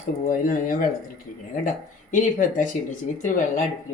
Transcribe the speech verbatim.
അതിനാണ് ഞാൻ വെള്ളത്തിലിട്ടിരിക്കുന്നത് കേട്ടോ. ഇനിയിപ്പോൾ എന്താ ചെയ്യേണ്ടത് വെച്ചാൽ ഇത്തിരി വെള്ളം അടുപ്പിൽ